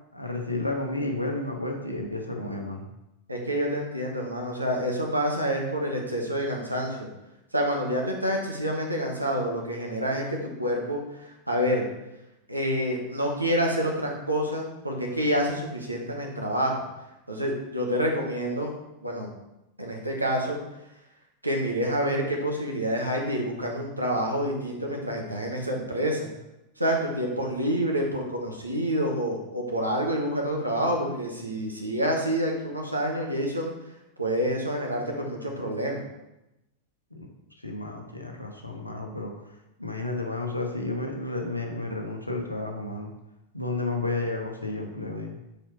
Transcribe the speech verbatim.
a recibir la comida y vuelvo y me acuesto y empiezo a comer, mano. Es que yo te entiendo, hermano. O sea, eso pasa es por el exceso de cansancio. O sea, cuando ya tú estás excesivamente cansado, lo que generas es que tu cuerpo, a ver, eh, no quiere hacer otras cosas porque es que ya hace suficiente en el trabajo. Entonces, yo te recomiendo, bueno, en este caso, que mires a ver qué posibilidades hay de ir buscando un trabajo distinto mientras estás en esa empresa. O sea, en tus tiempos libres, por conocidos o, o por algo, ir buscando otro trabajo, porque si sigues así de aquí a unos años, Jason, puede eso generarte pues muchos problemas. Mm, sí, mano, tienes razón, mano, pero imagínate, mano, o sea, si yo me, re- me, me renuncio al trabajo, mano, ¿dónde más voy a llegar a conseguir empleo ahí?